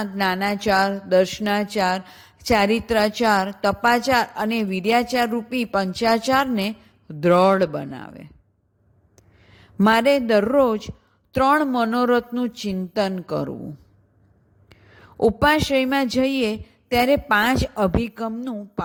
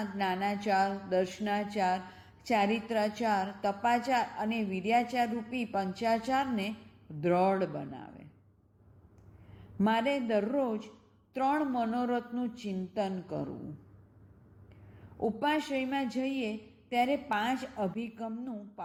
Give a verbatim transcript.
જ્ઞાનાચાર, દર્શનાચાર, ચારિત્રાચાર, તપાચાર અને વીર્યાચાર રૂપી પંચાચારને દ્રઢ બનાવે. મારે દરરોજ ત્રણ મનોરથનું ચિંતન કરવું. ઉપાશ્રયમાં જઈએ ત્યારે પાંચ અભિગમનું